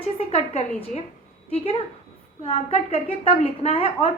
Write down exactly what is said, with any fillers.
अच्छे से कट कर लीजिए, ठीक है ना। कट करके तब लिखना है और